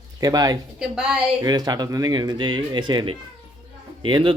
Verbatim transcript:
Okay bye okay bye video start అవుతుంది. ఇంక నుంచి వేసేయండి. ఏం